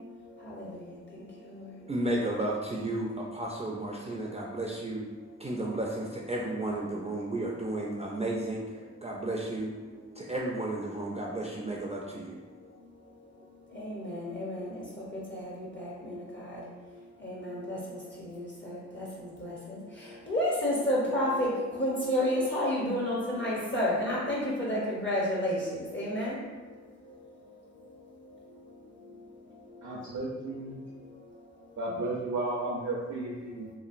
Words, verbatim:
Hallelujah. Thank you, Lord. Mega love to you, Apostle Marcina. God bless you. Kingdom blessings to everyone in the room. We are doing amazing. God bless you. To everyone in the room, God bless you. Mega love to you. Amen. Amen. It's so good to have you back, man of God. Amen. Blessings to you, sir. Blessings, blessings. Blessings to Prophet Quintarius. How are you doing on tonight, sir? And I thank you for that. Congratulations. Amen. God bless you. God bless you all. I'm here for you.